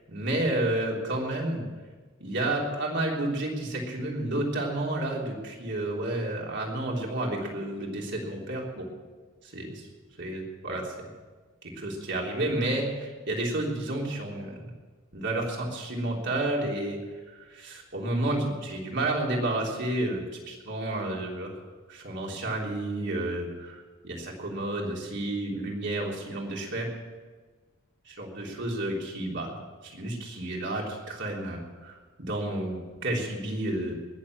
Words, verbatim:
Mais heu, quand même, il y a pas mal d'objets qui s'accumulent, notamment là depuis, heu, ouais, heu, un an environ avec le le décès de mon père. Bon, c'est c'est voilà, c'est quelque chose qui est arrivé, mais il y a des choses, disons, qui ont une une valeur sentimentale et pour le moment, j'ai j'ai du mal à m'en débarrasser, heu, typiquement, heu, son ancien lit, heu, il y a sa commode aussi, une lumière aussi, une lampe de chevet. Ce genre de choses, heu, qui, bah, qui juste qui est là, qui traîne dans mon cagibi, heu